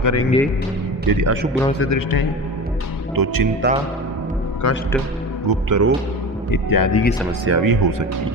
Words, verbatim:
करेंगे। यदि अशुभ ग्रह से दृष्ट हैं तो चिंता, कष्ट, गुप्त रोग इत्यादि की समस्या भी हो सकती है।